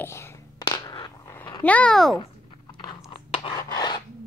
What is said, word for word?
No!